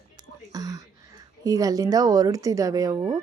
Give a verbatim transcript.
ಈಗ ಅಲ್ಲಿಂದ ಹೊರಡ್ತಿದ್ದಾವೆ ಅವು.